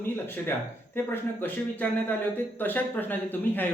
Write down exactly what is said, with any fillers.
तुम्ही लक्ष द्या. ते प्रश्न कसे विचारण्यात आले होते तशाच प्रश्नाचे तुम्ही ह्या